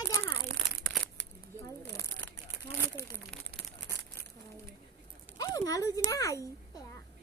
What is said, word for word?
Hai. Eh, ngalu je nak hai. Ya.